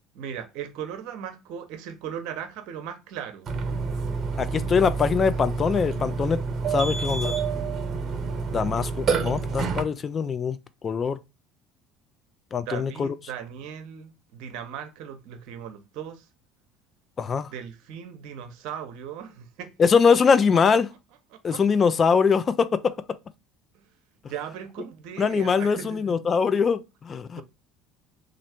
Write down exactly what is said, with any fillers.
Mira, el color damasco es el color naranja, pero más claro. Aquí estoy en la página de Pantone. Pantone sabe qué onda. Damasco. No está apareciendo ningún color. Pantone David, color. Daniel, Dinamarca, lo, lo escribimos los dos. Ajá. Delfín, dinosaurio. Eso no es un animal. Es un dinosaurio. Ya, pero es con D. Un animal no es un dinosaurio.